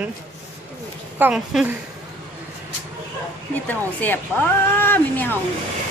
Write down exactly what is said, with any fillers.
กล่องนี่แต่ห้องเสียบอ๋อไม่มีห้อง